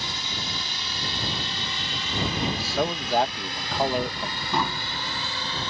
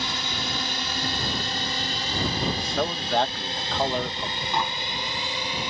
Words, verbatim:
It's so exactly the color of